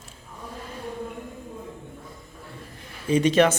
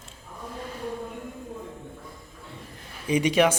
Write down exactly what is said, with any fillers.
এইদিকে আছে